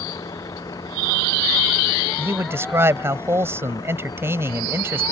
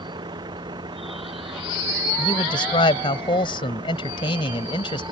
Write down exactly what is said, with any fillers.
You would describe how wholesome, entertaining, and interesting